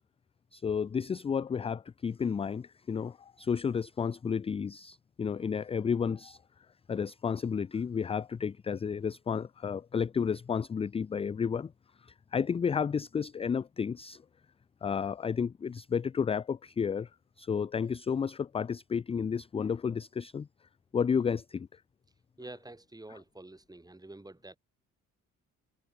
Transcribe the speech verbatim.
So this is what we have to keep in mind. You know social responsibilities, you know in a, everyone's a responsibility. We have to take it as a respon- uh, collective responsibility by everyone. I think we have discussed enough things. uh, I think it is better to wrap up here. So thank you so much for participating in this wonderful discussion. What do you guys think? Yeah, thanks to you all for listening, and remember that